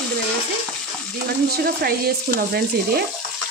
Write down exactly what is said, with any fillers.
ఇందులో వేసి మంచిగా ఫ్రై చేసుకున్నాం ఫ్రెండ్స్. ఇది